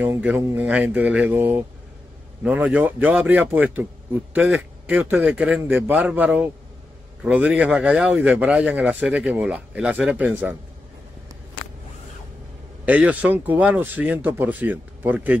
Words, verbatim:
que es un agente del G dos. No, no, yo, yo habría puesto, ustedes, ¿qué ustedes creen de Bárbaro Rodríguez Bacallao y de Brian el Acere que volá, el Acere pensante? Ellos son cubanos cien por ciento, porque